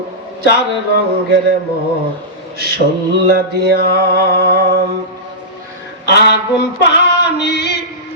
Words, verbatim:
চার রঙের মশলা দিয়া, আগুন পানি